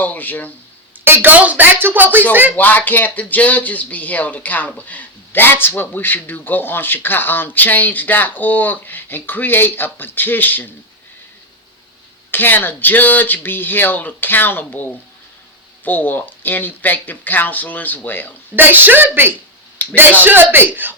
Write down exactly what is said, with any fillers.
It goes back to what we so said. So why can't the judges be held accountable? That's what we should do. Go on Chicago, on change dot org and create a petition. Can a judge be held accountable for ineffective counsel as well? They should be. Because they should be.